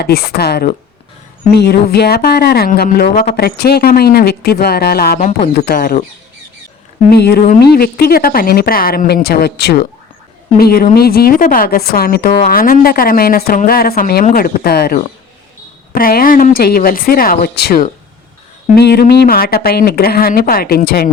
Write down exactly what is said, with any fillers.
సాధిస్తారు. మీరు వ్యాపార రంగంలో ఒక ప్రత్యేకమైన వ్యక్తి ద్వారా లాభం పొందుతారు. మీరు మీ వ్యక్తిగత పనిని ప్రారంభించవచ్చు. మీరు మీ జీవిత భాగస్వామితో ఆనందకరమైన శృంగార సమయం గడుపుతారు. ప్రయాణం చేయవలసి రావచ్చు. మీరు మీ మాటపై నిగ్రహాన్ని పాటించండి.